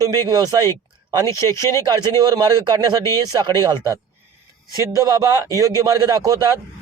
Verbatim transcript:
कौटुंबिक, व्यावसायिक आणि शैक्षणिक अडचणीवर मार्ग काढण्यासाठी साकडे घालतात. सिद्ध बाबा योग्य मार्ग दाखवतात.